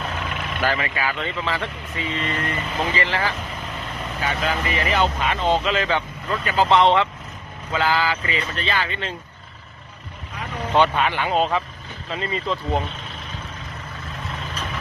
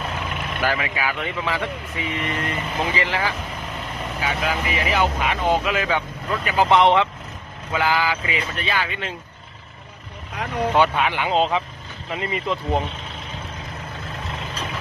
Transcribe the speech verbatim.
ได้บรรยากาศตอนนี้ประมาณสักสี่โมงเย็นแล้วฮะอากาศกำลังดีอันนี้เอาผานออกก็เลยแบบรถจะเบาๆครับเวลาเกรดมันจะยากนิดนึงถอดผานหลังออกครับตอนนี้มีตัวถ่วง